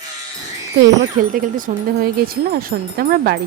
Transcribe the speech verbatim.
তো এরপর খেলতে খেলতে সন্ধে হয়ে গেছিলো, আর সন্ধেতে আমরা বাড়ি